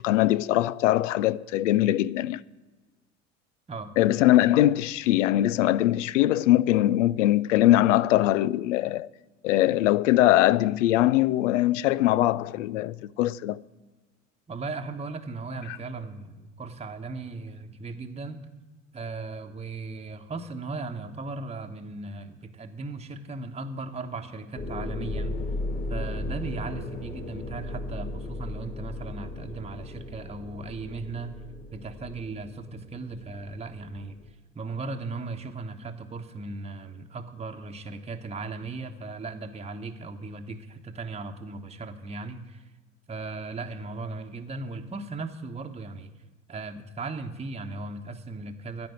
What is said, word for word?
القناة دي بصراحة بتعرض حاجات جميلة جدا يعني. اه بس أنا ما قدمتش فيه يعني، لسه ما قدمتش فيه، بس ممكن ممكن تكلمني عنه أكتر. هل لو كده أقدم فيه يعني ونشارك مع بعض في في الكورس ده؟ والله احب اقول لك ان هو يعني فعلا كورس عالمي كبير جدا. آه وخاص ان هو يعني يعتبر من بتقدمه شركه من اكبر اربع شركات عالميا، فده بيعلي السي في جدا بتاعك، حتى خصوصا لو انت مثلا هتقدم على شركه او اي مهنه بتحتاج السوفت سكيلز. فلا يعني بمجرد ان هم يشوفوا انك خدت كورس من من اكبر الشركات العالميه، فلا ده بيعليك او بيوديك في حته تانية على طول مباشره يعني. فلا الموضوع جميل جدا، والكورس نفسه برضه يعني آه، بتتعلم فيه. يعني هو متقسم لكذا